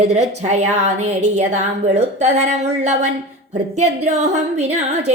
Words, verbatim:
എതിർച്ഛയാ നേടിയതാം വെളുത്തധനമുള്ളവൻ ഭൃത്യദ്രോഹം വിനാ